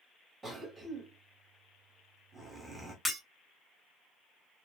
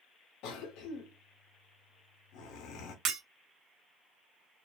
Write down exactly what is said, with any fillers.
(no speech)